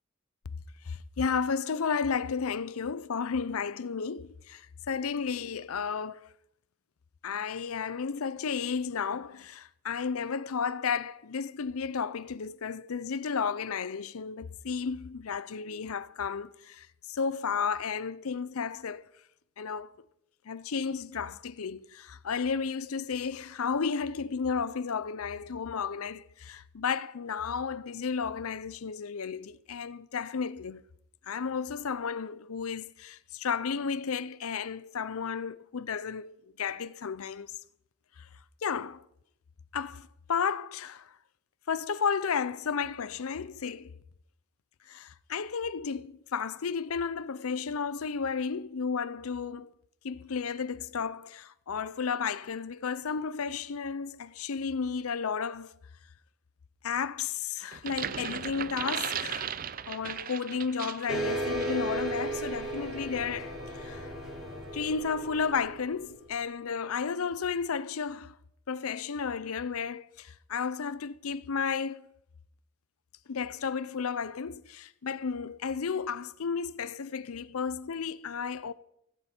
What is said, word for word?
Yeah, first of all, I'd like to thank you for inviting me. Certainly, uh, I am in such a age now. I never thought that this could be a topic to discuss digital organization, but see, gradually we have come so far, and things have, sep- you know, have changed drastically. Earlier, we used to say how we are keeping our office organized, home organized, but now digital organization is a reality, and definitely. I'm also someone who is struggling with it and someone who doesn't get it sometimes. Yeah, apart, first of all, to answer my question, I'd say I think it de- vastly depend on the profession also you are in. You want to keep clear the desktop or full of icons because some professions actually need a lot of apps like editing task or coding jobs. I guess they need a lot of apps. So definitely there screens are full of icons, and uh, I was also in such a profession earlier where I also have to keep my desktop with full of icons. But mm, as you asking me specifically, personally, I